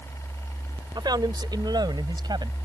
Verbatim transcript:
I found him sitting alone in his cabin.